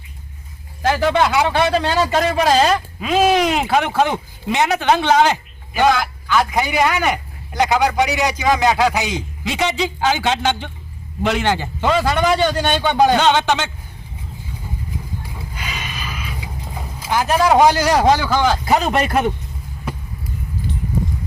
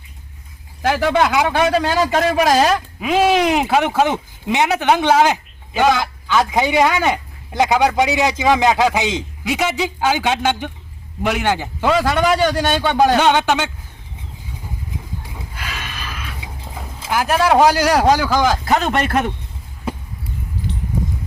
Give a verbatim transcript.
તાય તો બા હારો ખાવે તો મહેનત કરવી પડે હે હમ ખરું ખરું મહેનત રંગ લાવે આજ ખાઈ રહ્યા ને એટલે ખબર પડી રહી ચીવા મેઠા થઈ વિકાસજી આવી ઘાટ નાખજો બળી ના જાય થોડો સડવા જો નહીં કોઈ બળે હવે તમે આજાદાર હોલ્યું છે હોલ્યું ખવાય ખરું ભાઈ ખરું